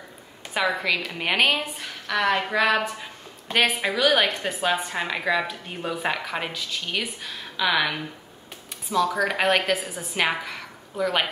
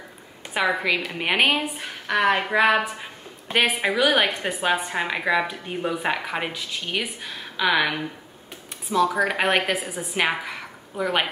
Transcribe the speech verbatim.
sour cream and mayonnaise. I grabbed this. I really liked this last time. I grabbed the low-fat cottage cheese um, small curd. I like this as a snack or like